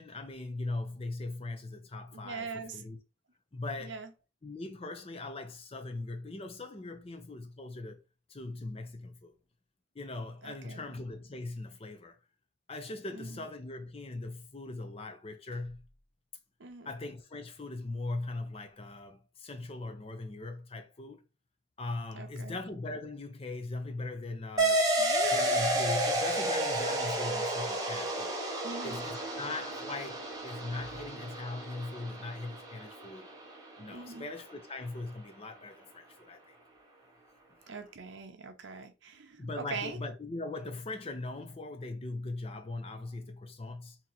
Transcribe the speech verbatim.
I mean, you know, they say France is the top five for Yes. food, but Yeah. me personally, I like Southern Europe. You know, Southern European food is closer to to, to Mexican food. You know, in Okay. terms of the taste and the flavor. Uh, It's just that the Mm. Southern European the food is a lot richer. I Mhm. think French food is more kind of like um, Central or Northern Europe type food. Um, it's Okay. definitely better than U K. It's definitely better than uh, German food. It's definitely better than German food and stuff like that. But it's it's Mhm. not quite. It's not hitting Italian food. It's not hitting Spanish food. No, Mhm. Spanish food, Italian food is gonna be a lot better than French food, I think. Okay. Okay. But like, Okay. but you know what the French are known for, what they do a good job on, obviously, is the croissants.